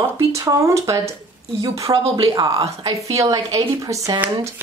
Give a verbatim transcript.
not be toned, but you probably are. I feel like eighty percent